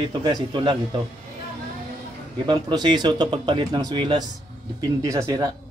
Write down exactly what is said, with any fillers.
Ito guys, ito lang ito. Ibang proseso to pagpalit ng swilas. Depende sa sira.